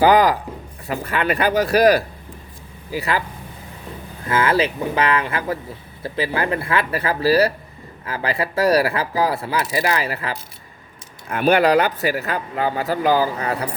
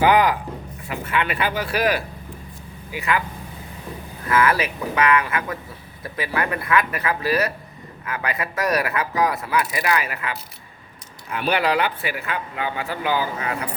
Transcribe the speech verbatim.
ก็สำคัญนะครับก็คือนี่ครับหาเหล็กบางๆครับก็จะเป็นไม้บรรทัดนะครับหรือใบคัตเตอร์นะครับก็สามารถใช้ได้นะครับเมื่อเรารับเสร็จนะครับเรามาทดลองทำ